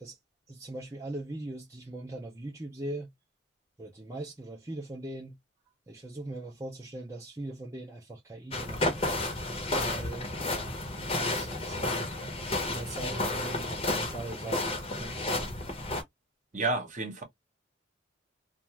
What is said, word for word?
dass zum Beispiel alle Videos, die ich momentan auf YouTube sehe, oder die meisten oder viele von denen, ich versuche mir einfach vorzustellen, dass viele von denen einfach K I machen. Ja, auf jeden Fall.